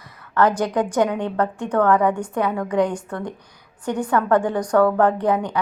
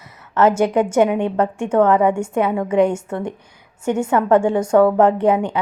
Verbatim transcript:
ఆ జగజ్జనని భక్తితో ఆరాధిస్తే అనుగ్రహిస్తుంది. సిరి సంపదలు, సౌభాగ్యాన్ని